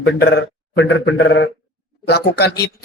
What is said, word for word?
bener bener bener lakukan itu